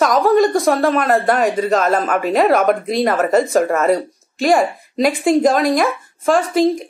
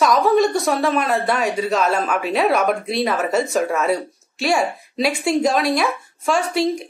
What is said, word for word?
அவங்களுக்கு சொந்தமானதுதான் எதிர்காலம் அப்படின்னு ராபர்ட் கிரீன் அவர்கள் சொல்றாரு. கிளியர்? நெக்ஸ்ட் திங் கவனிங்க. First thing